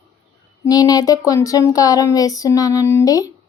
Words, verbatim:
నేనైతే కొంచెం కారం వేస్తున్నానండి.